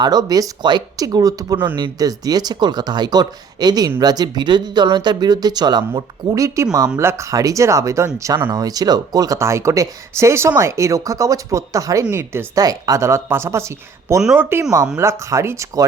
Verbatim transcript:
আরও বেশ কয়েকটি গুরুত্বপূর্ণ নির্দেশ দিয়েছে কলকাতা হাইকোর্ট। এদিন রাজ্যের বিরোধী দলনেতার বিরুদ্ধে চলা মোট কুড়িটি মামলা খারিজের আবেদন জানানো হয়েছিল কলকাতা হাইকোর্টে। সেই সময় এই রক্ষা কবচ প্রত্যাহারের নির্দেশ দেয় আদালত। পাশাপাশি পনেরোটি মামলা খারিজ করে